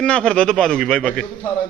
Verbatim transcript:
ਕਿੰਨਾ ਫਿਰ ਦੁੱਧ ਪਾ ਦੂਗੀ ਬਾਈ ਬਾਕੀ?